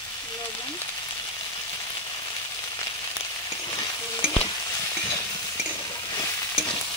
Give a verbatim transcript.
লবণ,